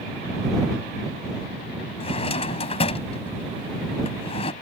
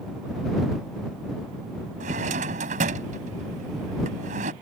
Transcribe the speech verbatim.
(no speech)